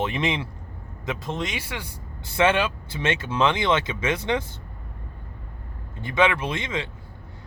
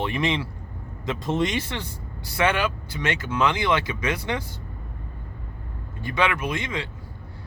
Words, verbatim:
You mean the police is set up to make money like a business? You better believe it.